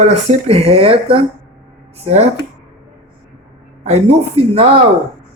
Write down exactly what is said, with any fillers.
Olha sempre reta, certo? Aí no final